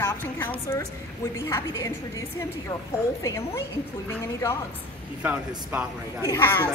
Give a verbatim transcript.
Adoption counselors would be happy to introduce him to your whole family, including any dogs. He found his spot right now. He has.